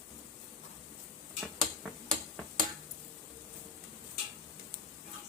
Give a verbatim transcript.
(no speech)